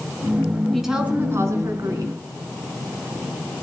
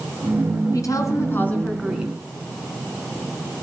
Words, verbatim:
He tells him the cause of her grief.